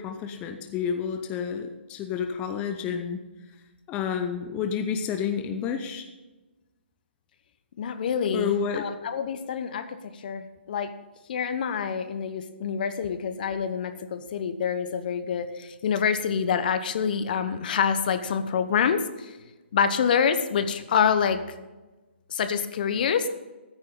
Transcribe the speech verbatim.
accomplishment to be able to to go to college and um, would you be studying English Not or really. what? Um, I will be studying architecture. Like here in my in the us- university, because I live in Mexico City. There is a very good university that actually um, has like some programs, bachelors, which are like such as careers.